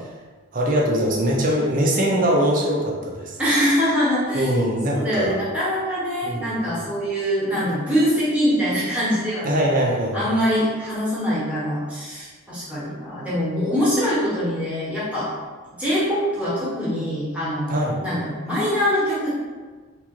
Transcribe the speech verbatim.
ありがとうございます。めちゃ目線が面白かったです。うん、なんか、そうだよね。なかなかね、なんかそういう、なんだろう、分析みたいな感じでははいはいはいはい。あんまり話さないから、確かにな。でも、もう面白いことにね、やっぱ J-ポップ は特に、あの、はい。なんだろう、マイナーの曲